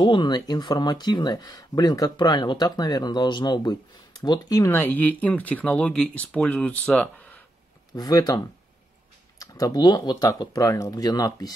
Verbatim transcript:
информативное. Блин, как правильно, вот так, наверное, должно быть. Вот именно E-Ink технологии используются в этом табло. Вот так вот правильно, вот где надпись.